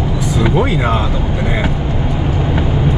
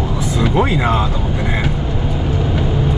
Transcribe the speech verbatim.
すごいなと思ってね。